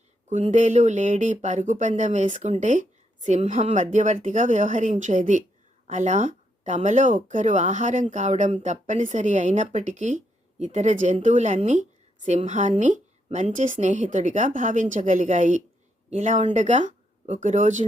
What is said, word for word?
కుందేలు లేడీ పరుగు పందెం వేసుకుంటే సింహం మధ్యవర్తిగా వ్యవహరించేది. అలా తమలో ఒక్కరు ఆహారం కావడం తప్పనిసరి అయినప్పటికీ ఇతర జంతువులన్నీ సింహాన్ని మంచి స్నేహితుడిగా భావించగలిగాయి. ఇలా ఉండగా ఒకరోజు